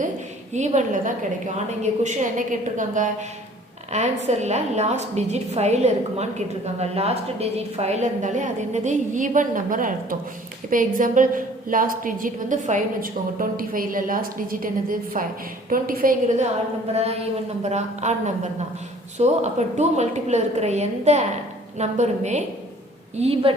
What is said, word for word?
ஈவனில் தான் கிடைக்கும். ஆனால் இங்கே கொஷின் என்ன கேட்டிருக்காங்க, ஆன்சரில் லாஸ்ட் டிஜிட் ஃபைவ்ல இருக்குமான்னு கேட்டிருக்காங்க. லாஸ்ட் டிஜிட் ஃபைவ்ல இருந்தாலே அது என்னது ஈவன் நம்பர் அர்த்தம். இப்போ எக்ஸாம்பிள் லாஸ்ட் டிஜிட் வந்து ஃபைவ்னு வச்சுக்கோங்க. டுவெண்ட்டி ஃபைவ்ல லாஸ்ட் டிஜிட் என்னது ஃபைவ். டுவெண்ட்டி ஃபைவ்ங்கிறது ஆட் நம்பரா ஈவன் நம்பரா? ஆட் நம்பர் தான். ஸோ அப்போ டூ மல்டிபிள் இருக்கிற எந்த நம்பருமே ஈவன்